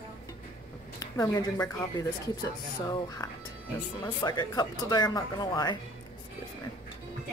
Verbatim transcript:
But I'm gonna drink my coffee. This keeps it so hot. This is my second cup today, I'm not gonna lie. Excuse me.